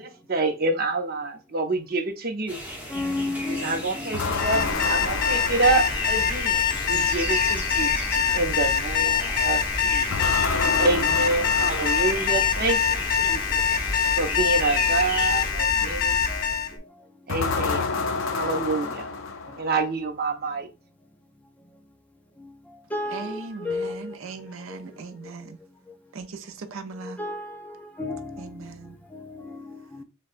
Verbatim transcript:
this day in our lives. Lord, we give it to you. We're not going to take it up. We're not going to pick it up again. We give it to you in the name of Jesus. Amen. Hallelujah. Thank you, Jesus, for being a God of many. Amen. Hallelujah. And I yield my mic. Amen. Amen. Amen. Thank you, Sister Pamela. Amen.